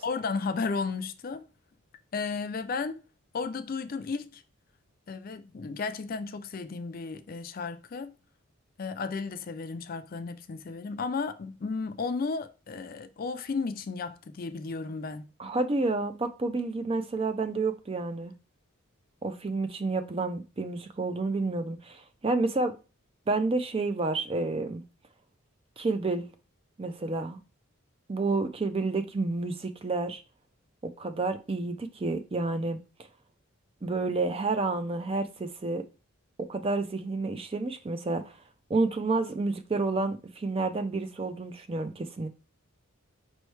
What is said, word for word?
Oradan haber olmuştu. Ee, ve ben orada duydum ilk e, ve gerçekten çok sevdiğim bir e, şarkı. E, Adele'i de severim, şarkıların hepsini severim. Ama mm, onu e, o film için yaptı diye biliyorum ben. Hadi ya, bak bu bilgi mesela bende yoktu yani. O film için yapılan bir müzik olduğunu bilmiyordum. Yani mesela bende şey var. E, Kill Bill mesela. Bu Kill Bill'deki müzikler o kadar iyiydi ki yani böyle her anı, her sesi o kadar zihnime işlemiş ki mesela unutulmaz müzikleri olan filmlerden birisi olduğunu düşünüyorum kesinlikle.